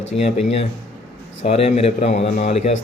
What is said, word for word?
ਬੱਚੀਆਂ ਪਈਆਂ ਸਾਰਿਆਂ ਮੇਰੇ ਭਰਾਵਾਂ ਦਾ ਨਾਂ ਲਿਖਿਆ।